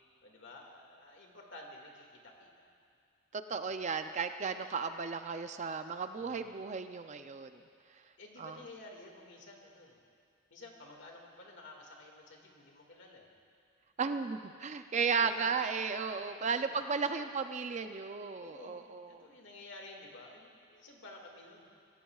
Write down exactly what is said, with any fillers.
Oh, 'di ba? Ah, importante nagkikita-kita. Totoo 'yan, kahit gaano kaabala kayo sa mga Mm. buhay-buhay niyo ngayon. Eh, 'di ba Oh, nangyayari 'yan kung minsan gano'n? Minsan kamag-anak mo pala nakakasakay man sa jeep hindi mo kilala, eh, kaya 'di nga, ba? eh, oo. Lalo 'pag Oo, malaki yung pamilya niyo, oo. oo. Totoo 'yan, nangyayari 'yan, 'di ba? Minsan parang kami no'n